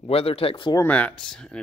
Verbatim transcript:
WeatherTech floor mats. And